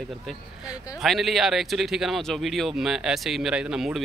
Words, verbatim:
करते फाइनली यार एक्चुअली ठीक है ना, जो वीडियो मैं ऐसे ही मेरा इतना मूड